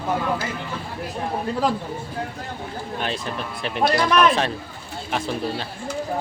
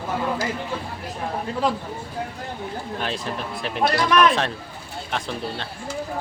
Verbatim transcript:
Ayos na to, seventy-one thousand. Kasundo na.